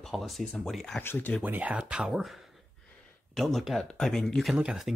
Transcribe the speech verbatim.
policies and what he actually did when he had power. Don't look at, I mean, you can look at the things